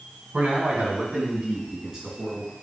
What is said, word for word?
For now, I got a whipping indeed against the horrible